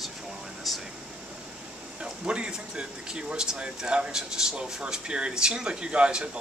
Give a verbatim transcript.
if you want to win this thing. Now, what do you think the, the key was tonight to having such a slow first period? It seemed like you guys had the